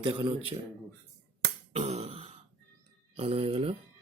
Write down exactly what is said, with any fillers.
দেখানো হচ্ছে অন হয়ে গেল।